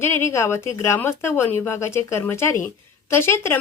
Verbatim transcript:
अंजनेरी गावातील ग्रामस्थ, वन विभागाचे कर्मचारी तसेच